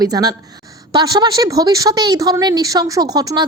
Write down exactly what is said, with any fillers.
জানান। পাশাপাশি ভবিষ্যতে এই ধরনের নৃশংস ঘটনা